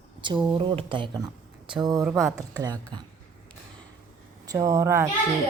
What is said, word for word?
ചോറ് കൊടുത്തയക്കണം. ചോറ് പാത്രത്തിലാക്കാം. ചോറാക്കി